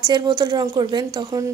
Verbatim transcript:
কাচের বোতল রং করবেন তখন